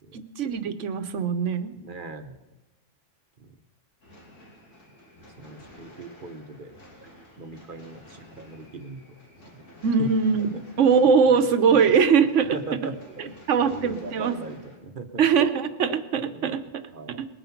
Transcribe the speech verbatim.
きっちりできますもんね。ねえ。そのうちペイペイポイントで飲み会の失敗もできるんと。うん。おお、すごい。変わってきてます。